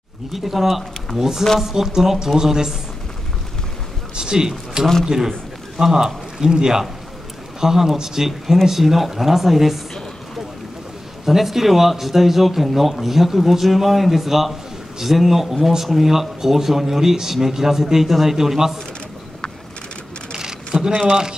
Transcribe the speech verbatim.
右手からモズアスコットの登場です。父フランケル、母インディア、母の父ヘネシーのななさいです。種付け料は受胎条件のにひゃくごじゅうまんえんですが、事前のお申し込みや好評により締め切らせていただいております。昨年は